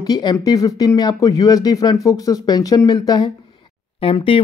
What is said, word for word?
कि M T fifteen में आपको यू एस डी फ्रंट फोक सस्पेंशन मिलता है। M T